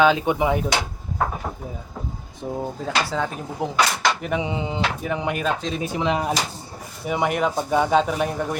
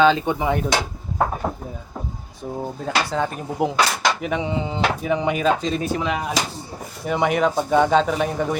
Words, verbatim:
likod mga idol. Yan. So binakas na natin yung bubong. Yun ang yun ang mahirap. Si Linity mo na alis. Yun ang mahirap pag uh, gutter lang yung gagawin.